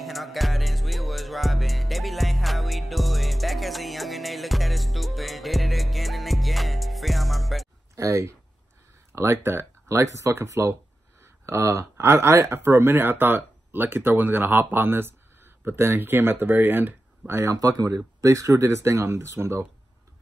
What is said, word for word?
In our gardens, we was robbing. They be like, how we do it? Back as a youngin', they looked at us stupid. Did it again and again. Free on my breath. Hey, I like that. I like this fucking flow. Uh, I, I for a minute I thought Lucky Throw wasn't gonna hop on this, but then he came at the very end. I, I'm fucking with it. Big Screw did his thing on this one though.